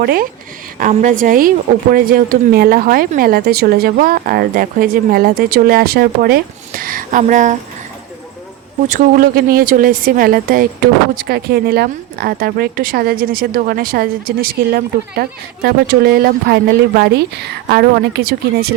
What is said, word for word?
পরে আমরা যাই উপরে, যেহেতু মেলা হয় মেলাতে চলে যাব। আর দেখো এই যে মেলাতে চলে আসার পরে আমরা ফুচকাগুলোকে নিয়ে চলে এসেছি মেলাতে, একটু ফুচকা খেয়ে নিলাম আর তারপরে একটু সাজার জিনিসের দোকানে সাজার জিনিস কিনলাম টুকটাক, তারপর চলে এলাম ফাইনালি বাড়ি। আরও অনেক কিছু কিনেছিলাম।